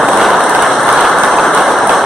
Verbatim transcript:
(no speech)